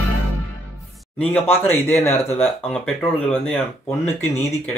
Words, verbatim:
நீங்க பாக்குற இதே நேரத்துல அவங்க பெற்றோர்கள் வந்து என் பொண்ணுக்கு நீதி கிடையாது